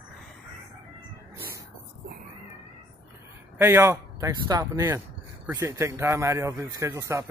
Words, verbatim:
Hey y'all, thanks for stopping in. Appreciate you taking time out of y'all's busy schedule, stopping